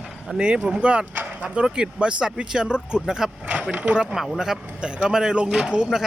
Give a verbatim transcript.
อันนี้ผมก็ทำธุรกิจบริษัทวิเชียรรถขุดนะครับเป็นผู้รับเหมานะครับแต่ก็ไม่ได้ลง ยูทูบ นะครับ